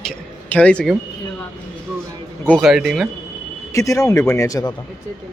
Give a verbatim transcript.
खेळायचं घेऊन go karting ना. किती राऊंड आहे पण याच्यात आता?